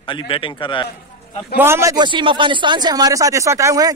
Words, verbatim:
Ali batting कर रहा है। मोहम्मद वसीम अफगानिस्तान से हमारे साथ इस वक्त आए हुए हैं।